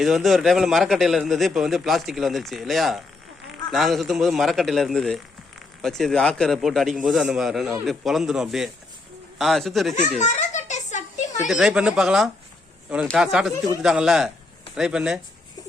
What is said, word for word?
இது வந்து ஒரு டைம்ல மரக்கட்டையில இருந்தது, இப்போ வந்து பிளாஸ்டிக்ல வந்துருச்சு இல்லையா? நாங்கள் சுற்றும் போது மரக்கட்டையில இருந்தது, வச்சு இது ஆக்கரை போட்டு அடிக்கும் போது அந்த அப்படியே பொழந்துடும் அப்படியே. ஆ சுத்து ரிச்சிட்டு சுற்றி ட்ரை பண்ணி பார்க்கலாம். உனக்கு சாட்டை சுற்றி கொடுத்துட்டாங்கல்ல, ட்ரை பண்ணு.